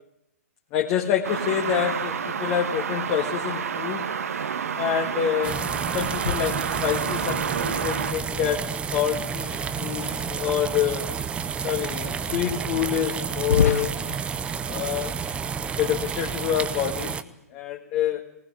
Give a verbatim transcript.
I just like to say that people have different choices in food, and uh, some people like it spicy, some people think that salty food or uh, sorry, sweet food is more uh, beneficial to our body, and uh,